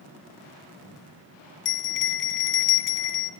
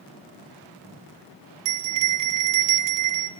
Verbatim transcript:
(no speech)